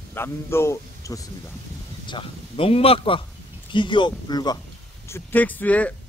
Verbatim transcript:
남도 좋습니다. 자, 농막과 비교 불가. 주택수의